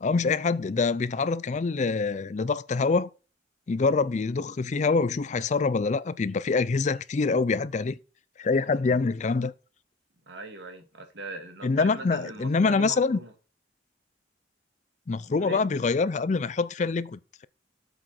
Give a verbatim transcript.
اه مش اي حد، ده بيتعرض كمان ل- لضغط هواء، يجرب يضخ فيه هواء ويشوف هيسرب ولا لا، بيبقى فيه اجهزه كتير قوي بيعدي عليه، مش اي حد يعمل الكلام ده. ايوه ايوه، اصل انما نفترض مثلا احنا انما الماسوره انا دي مثلا، مخرومه. تقول مخرومه بقى ايه؟ بيغيرها قبل ما يحط فيها الليكويد.